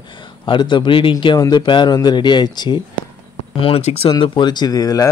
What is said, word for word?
அடுத்த ப்ரீடிங்க்கே வந்து பேர் வந்து ரெடி ஆயிடுச்சு. மூணு சிக்ஸ் வந்து பொரிச்சுது இதில்.